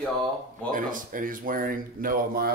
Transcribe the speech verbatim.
Y'all, welcome. And he's, and he's wearing Noah Miles.